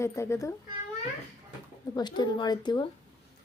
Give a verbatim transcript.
ತೆಗೆದು ಫಸ್ಟ್ ಇಲ್ಲಿ ಮಾಡಿರ್ತೀವಿ